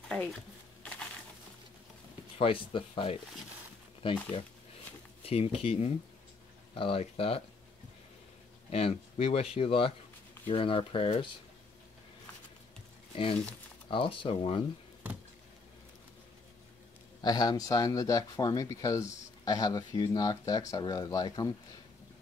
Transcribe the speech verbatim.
Fight. Twice the fight. Thank you. Team Keaton. I like that. And we wish you luck. You're in our prayers. And also one. I had him sign the deck for me because I have a few knock decks. I really like them.